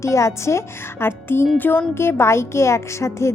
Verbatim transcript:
আছে আর তিনজনকে বাইকে একসাথে